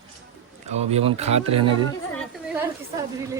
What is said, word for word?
अब अभी हम खात रहने दी